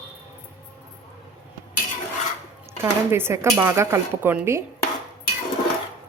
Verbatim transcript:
కారం వేసాక బాగా కలుపుకోండి.